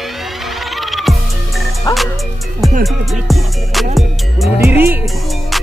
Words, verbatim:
Hah? Bunuh diri.